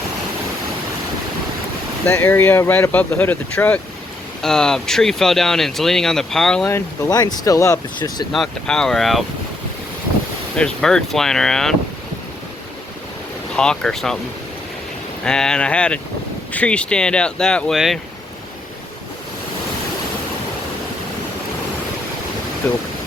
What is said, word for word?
That area right above the hood of the truck, uh, tree fell down and it's leaning on the power line. The line's still up, it's just it knocked the power out. There's a bird flying around. Hawk or something. And I had a tree stand out that way. Feel